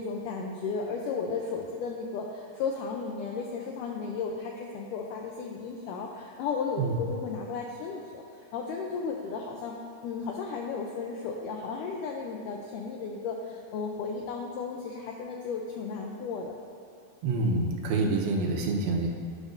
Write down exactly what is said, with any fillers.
那种感觉，而且我的手机的那个收藏里面，微信收藏里面也有他之前给我发的一些语音条儿，然后我有的时候就会拿过来听一听，然后真的就会觉得好像，嗯，好像还没有分手一样，好像还是在那种比较甜蜜的一个嗯回忆当中，其实还真的就挺难过的。嗯，可以理解你的心情。